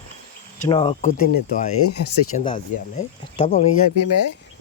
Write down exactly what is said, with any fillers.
ကျွန်တော်ကိုတင်နေသွားရင်စိတ်ချမ်းသာစေရမယ်ဓာတ်ပုံလေးရိုက်ပေးမယ်